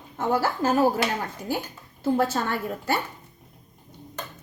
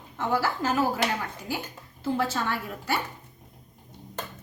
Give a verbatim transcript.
ಆವಾಗ ನಾನು ಒಗ್ಗರಣೆ ಮಾಡ್ತೀನಿ. ತುಂಬ ಚೆನ್ನಾಗಿರುತ್ತೆ.